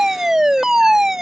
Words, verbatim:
(no speech)